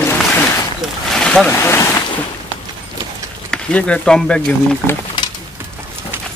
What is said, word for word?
ये इकडे Tom bag घेऊन इकडे